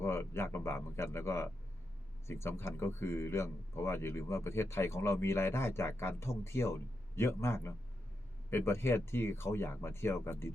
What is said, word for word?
ก็ยากลำบากเหมือนกันแล้วก็สิ่งสำคัญก็คือเรื่องเพราะว่าอย่าลืมว่าประเทศไทยของเรามีรายได้จากการท่องเที่ยวเยอะมากเนาะเป็นประเทศที่เขาอยากมาเที่ยวกัน